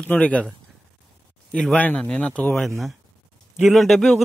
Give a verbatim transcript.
ನೋಡಿ ಈಗ ಅದು ಇಲ್ಲಿ ಬಾಯಣ್ಣ ಏನ ತಗೋಬಾಯ್ದನ ಇಲ್ಲೊಂದು ಡಬ್ಬಿ